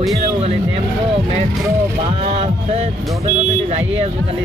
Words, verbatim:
ये लोग नेमको मेट्रो बास जोते जोते जाइए